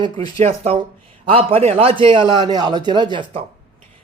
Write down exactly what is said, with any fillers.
కృషి చేస్తాం, ఆ పని ఎలా చేయాలా అనే ఆలోచన చేస్తాం.